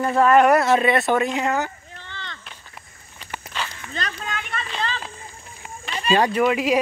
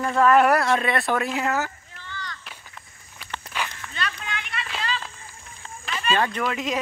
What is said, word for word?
आए हुए और रेस हो रही है यहाँ यहाँ जोड़ी है।